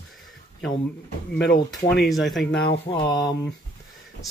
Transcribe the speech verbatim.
you know, middle twenties, I think now. Um,